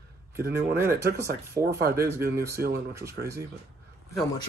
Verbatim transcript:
get a new one in. It took us like four or five days to get a new seal in, which was crazy, but look how much